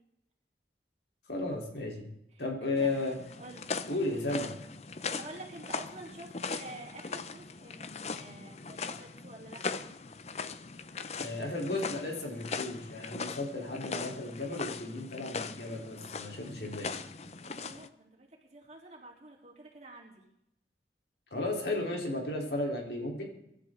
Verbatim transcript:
خلاص ماشي. طب آه، قولي سامع. بقول لك انت اصلا شفت آه، اخر جزء من نتفليكس ولا لا؟ آه، آخر جزء أنا لسه ما شفتوش، يعني أنا وصلت لحد ما وصل الجبل والتنين طلع من الجبل بس ما شفتش الباقي. اوه ده انت فايتك كتير، خلاص انا ابعتهولك، هو كده كده عندي. خلاص حلو ماشي، ابعتولي أتفرج عليه ممكن.